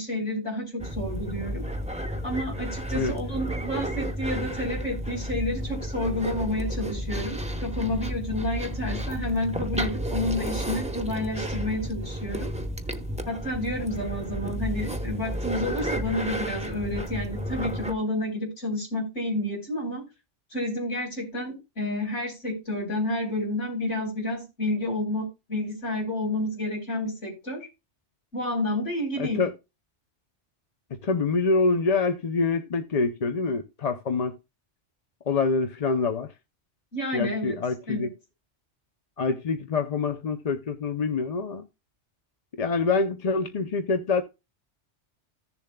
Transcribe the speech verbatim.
şeyleri daha çok sorguluyorum. Ama açıkçası Evet. onun bahsettiği ya da talep ettiği şeyleri çok sorgulamamaya çalışıyorum. Kafama bir ucundan yatarsa hemen kabul edip onun da işini kolaylaştırmaya çalışıyorum. Hatta diyorum zaman zaman, hani, eee, vaktiniz olursa bana da biraz öğret. Yani, tabii ki bu alana girip çalışmak değil niyetim ama turizm gerçekten, eee, her sektörden, her bölümden biraz biraz bilgi olma bilgi sahibi olmamız gereken bir sektör. Bu anlamda E, ilgiliyim. ta e, tabii müdür olunca herkesi yönetmek gerekiyor, değil mi? Performans olayları filan da var. Yani, Gerçi evet, I T'de evet. I T'deki performansı nasıl ölçüyorsunuz bilmiyorum ama yani ben çalıştığım şirketler